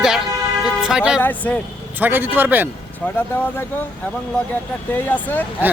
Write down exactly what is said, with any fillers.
ছয়টা ছয়টা দিতে পারবেন? ছয়টা দেওয়া যাবে এবং লগে একটা টেই আছে।